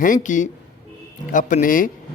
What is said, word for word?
हैं कि अपने